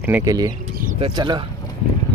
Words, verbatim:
देखने के लिए। तो चलो